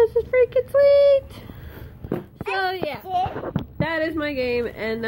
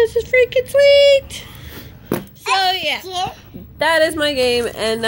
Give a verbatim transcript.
This is freaking sweet. So yeah, that is my game, and